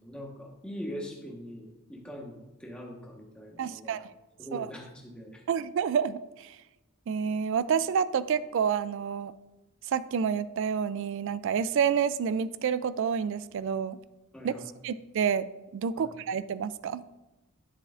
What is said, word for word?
なんかいいレシピにいかに出会うかみたいなの確かに。はすごいそう。大事で。えー私だと結構あの、さっきも言ったように、なんか エスエヌエス で見つけること多いんですけど、はいはい。レシピってどこはい。から得てますか？